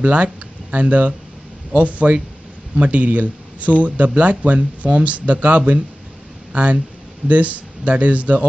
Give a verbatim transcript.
black and the off-white material. So the black one forms the carbon, and this, that is the